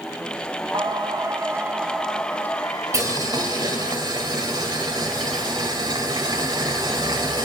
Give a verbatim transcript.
(no speech)